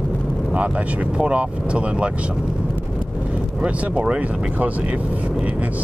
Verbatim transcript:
Uh, they should be put off till the election. For a simple reason, because if it's